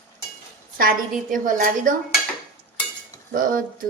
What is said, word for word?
સારી રીતે હલાવી દો બધું.